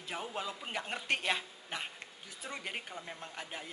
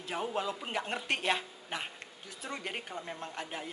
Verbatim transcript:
jauh walaupun nggak ngerti ya. Nah justru jadi kalau memang ada